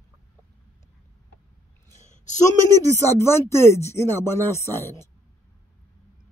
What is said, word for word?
So many disadvantages in Agbana side.